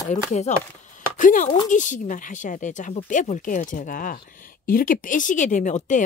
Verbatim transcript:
자, 이렇게 해서 그냥 옮기시기만 하셔야 돼요. 자, 한번 빼볼게요. 제가 이렇게 빼시게 되면 어때요?